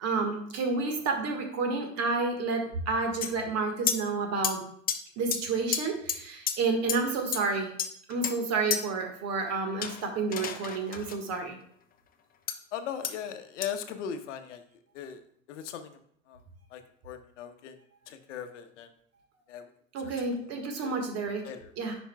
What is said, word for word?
Um, can we stop the recording? I let I just let Marcus know about the situation, and and I'm so sorry. I'm so sorry for for um stopping the recording. I'm so sorry. Oh no, yeah, yeah, it's completely fine. Yeah, you, it, if it's something um like important, you know, we can take care of it. Then yeah, we can potentially Okay, thank you so much, Derek. later. Yeah.